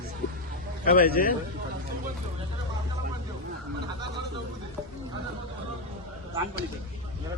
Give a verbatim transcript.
काय पाहिजे?